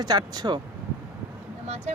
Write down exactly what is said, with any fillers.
চারশো